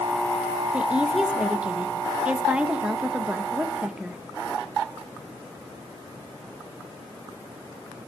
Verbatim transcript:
The easiest way to get it is by the help of a black woodpecker.